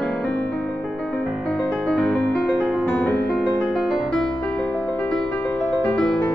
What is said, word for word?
(no speech)